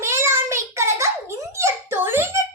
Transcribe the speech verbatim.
மேலாண்மை கழகம் இந்திய தொழில்நுட்ப